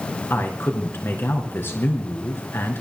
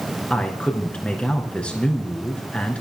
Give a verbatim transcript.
I couldn't make out this new move, and